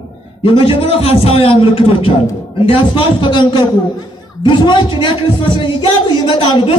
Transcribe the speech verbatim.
የመጀመሪያው ሐሳባዊ ምልክቶች አሉ እንዲያስፋፍ ተጠንቀቁ ብዙዎች እኔ ክርስቶስ ነኝ ይያሉ ይመጣሉ